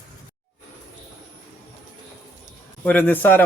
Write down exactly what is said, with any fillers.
ഒരു നിസ്സാര